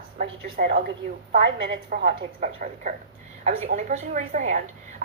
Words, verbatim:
My teacher said, I'll give you five minutes for hot takes about Charlie Kirk. I was the only person who raised their hand.